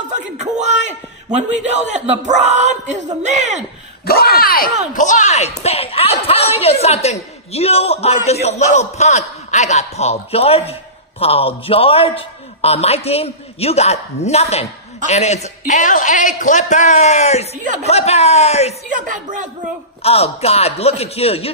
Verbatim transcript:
fucking Kawhi when we know that LeBron is the man? Kawhi! Kawhi! Man, I'm telling you something. You are just a little punk. I got Paul George. Paul George. On my team, you got nothing. And it's L A Clippers! You got Clippers! You got bad breath, bro. Oh, God, look at you. You